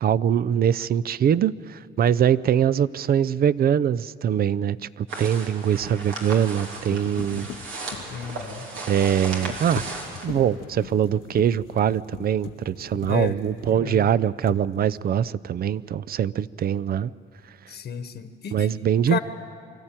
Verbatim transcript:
algo nesse sentido, mas aí tem as opções veganas também, né? Tipo, tem linguiça vegana, tem... É... Ah, bom, você falou do queijo coalho também, tradicional, É, o pão de alho é o que ela mais gosta também, então sempre tem lá, sim, sim. E, mas e, bem de... cara,